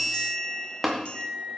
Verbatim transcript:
(no speech)